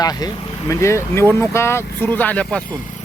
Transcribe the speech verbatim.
आहे. म्हणजे निवडणुका सुरू झाल्यापासून